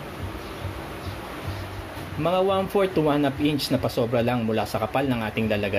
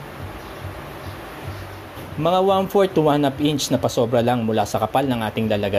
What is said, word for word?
Mga one fourth to one half inch na pasobra lang mula sa kapal ng ating lalagay.